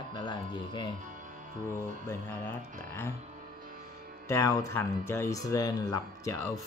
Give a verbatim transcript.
đã làm gì các em? Vua Ben-Hadad đã trao thành cho Israel lập chợ